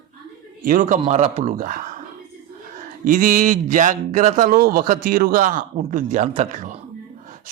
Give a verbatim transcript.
ఎలుక మరపులుగా. ఇది జాగ్రత్తలో ఒక తీరుగా ఉంటుంది అంతట్లో,